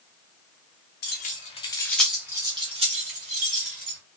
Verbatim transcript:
(no speech)